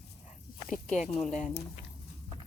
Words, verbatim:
พริกแกงโนแลนด์